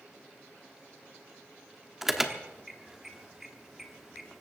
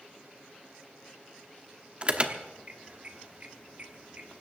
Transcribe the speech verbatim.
(no speech)